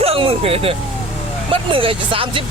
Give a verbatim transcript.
เครื่องมือเนี่ยมัดมือก็จะสามสิบ